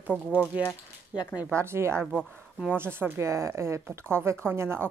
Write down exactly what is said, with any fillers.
po głowie jak najbardziej, albo może sobie podkowę konia na